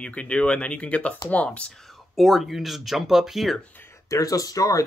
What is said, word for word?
you can do, and then you can get the thwomps, or you can just jump up here. There's a star